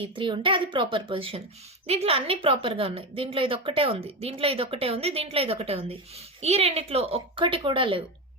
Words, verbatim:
Three ఉంటే అది proper position. దీంట్లో అన్ని ప్రాపర్గా ఉన్నాయి. దీంట్లో ఇది ఒక్కటే ఉంది, దీంట్లో ఇది ఒక్కటే ఉంది, దీంట్లో ఇది ఒకటే ఉంది. ఈ రెండిట్లో ఒక్కటి కూడా లేవు.